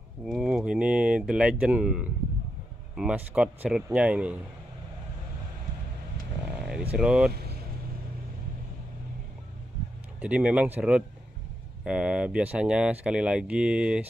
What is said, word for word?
Uh, ini The Legend, maskot serutnya ini. Nah, ini serut. Jadi memang serut eh, biasanya sekali lagi